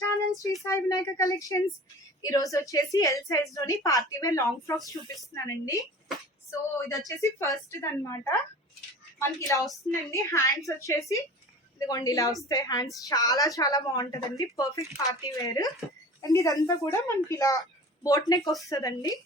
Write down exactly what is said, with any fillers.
Channel Shri Sai Vinayaka collections. ఈ రోజు వచ్చేసి ఎల్ సైజ్ లోని పార్టీ వేర్ లాంగ్ ఫ్రాక్స్ చూపిస్తున్నానండి. సో ఇది వచ్చేసి ఫస్ట్ అన్నమాట. మనకి ఇలా వస్తుందండి. హ్యాండ్స్ వచ్చేసి ఇదిగోండి ఇలా వస్తాయి. హ్యాండ్స్ చాలా చాలా బాగుంటుందండి. Perfect party wear. అండ్ ఇదంతా కూడా మనకి ఇలా బోట్ నెక్ వస్తుందండి.